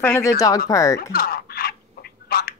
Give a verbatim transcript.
front of the dog park.